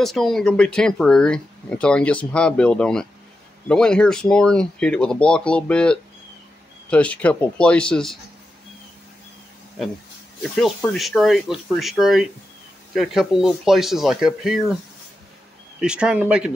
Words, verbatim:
It's only going to be temporary until I can get some high build on it. But I went here this morning, hit it with a block a little bit, touched a couple of places, and it feels pretty straight, looks pretty straight. Got a couple little places like up here. He's trying to make it